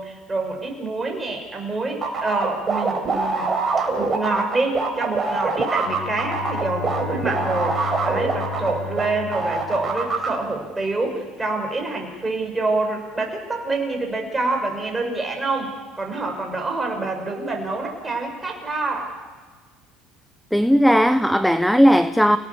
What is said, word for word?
rồi một ít muối nhẹ, muối uh, mình bột ngọt đi, cho bột ngọt đi, tại vì cá thì dầu hơi mặn rồi. Đấy, và trộn lên rồi bà trộn với sợi hủ tiếu, cho một ít hành phi vô, rồi bà thích topping gì thì bà cho, và nghe đơn giản không? Còn họ còn đỡ hơn là bà đứng bà nấu lách cha lách cách đó. Tính ra họ bà nói là cho